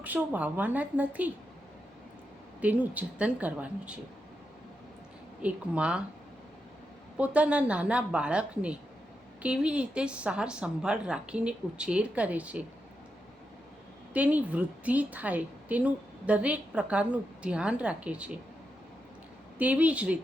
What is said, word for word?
વૃક્ષો વાવવાના જ નથી, તેનું જતન કરવાનું છે. એક માં પોતાના નાના બાળકને કેવી રીતે સાર સંભાળ રાખીને ઉછેર કરે છે, તેની વૃદ્ધિ થાય તેનું દરેક પ્રકારનું ધ્યાન રાખે છે, તેવી જ રીતે